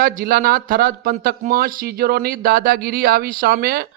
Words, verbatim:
જિલ્લાના થરાદ પંથકમાં સીઝરોની દાદાગીરી આવી સામે।